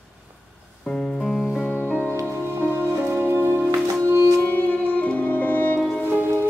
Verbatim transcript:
(no speech)